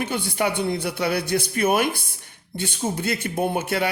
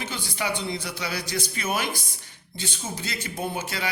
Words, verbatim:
que os Estados Unidos, através de espiões, descobria que bomba que era